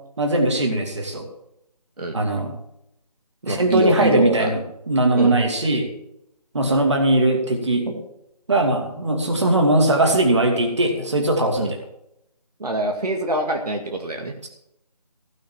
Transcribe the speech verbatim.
まあ、全部シームレスですと、うん、あの戦闘に入るみたいなのもないし、うん、もうその場にいる敵が、まあ、そもそもモンスターがすでに湧いていてそいつを倒すみたいな、まあだからフェーズが分かれてないってことだよね。